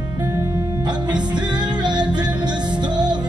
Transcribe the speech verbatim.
And we're still writing the story.